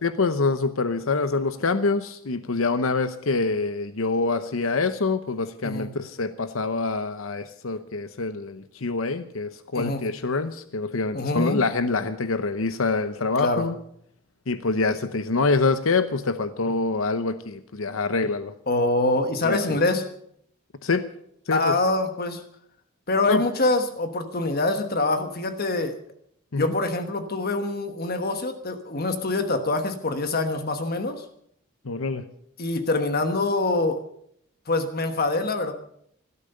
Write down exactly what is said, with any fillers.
Sí, pues a supervisar, hacer los cambios y pues ya una vez que yo hacía eso, pues Ujú, básicamente se pasaba a esto que es el, el Q A, que es Quality ujú, Assurance, que básicamente ujú, son la ujú. gente, la gente que revisa el trabajo Claro. y pues ya se te dice, no, ya sabes qué, pues te faltó algo aquí, pues ya arréglalo. O, ¿y Y sabes así. inglés? Sí, sí, pues Ah, pues, pero hay no. muchas oportunidades de trabajo. Fíjate, yo Ujú. por ejemplo tuve un, un negocio, te- un estudio de tatuajes por diez años más o menos, Órale. y terminando, pues me enfadé, la verdad.